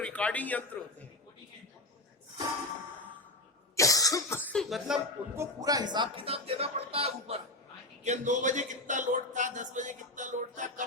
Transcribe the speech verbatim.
recording यंत्र होते हैं, मतलब उनको पूरा हिसाब किताब देना पड़ता है ऊपर कि दो बजे कितना लोड था, दस बजे कितना लोड था, कब